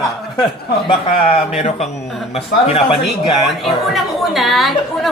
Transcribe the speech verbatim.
Baka meron kang mas pinapanigan. Yung unang-una, unang